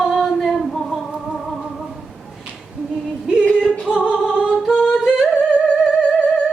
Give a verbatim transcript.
нема, і гірко